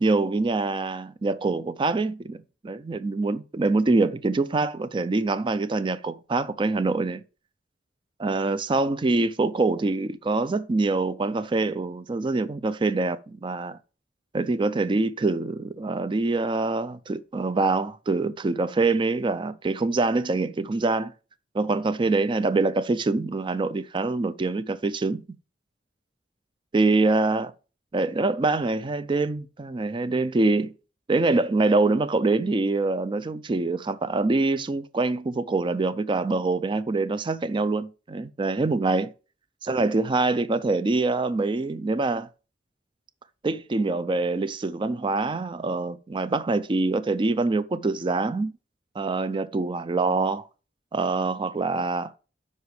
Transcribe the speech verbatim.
nhiều cái nhà nhà cổ của Pháp ấy thì đấy thì muốn đấy muốn tìm hiểu về kiến trúc Pháp có thể đi ngắm vài cái tòa nhà cổ Pháp ở quanh Hà Nội này. Ờ, xong thì phố cổ thì có rất nhiều quán cà phê, ồ, rất rất nhiều quán cà phê đẹp, và thế thì có thể đi thử ờ, đi ờ, thử ờ, vào thử thử cà phê với cả cái không gian đấy, trải nghiệm cái không gian và quán cà phê đấy này, đặc biệt là cà phê trứng ở Hà Nội thì khá là nổi tiếng với cà phê trứng. Thì à, đấy đó, ba ngày hai đêm ba ngày hai đêm thì đấy, ngày đ- ngày đầu nếu mà cậu đến thì ờ, nói chung chỉ khám phá đi xung quanh khu phố cổ là được, với cả bờ hồ, với hai khu đấy nó sát cạnh nhau luôn đấy là hết một ngày. Sang ngày thứ hai thì có thể đi ờ, mấy, nếu mà thích tìm hiểu về lịch sử văn hóa ở ngoài Bắc này thì có thể đi Văn Miếu Quốc Tử Giám, ờ, nhà tù Hỏa Lò, ờ, hoặc là